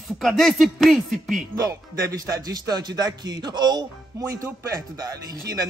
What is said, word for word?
Cadê esse príncipe? Bom, deve estar distante daqui ou muito perto da Arlequina.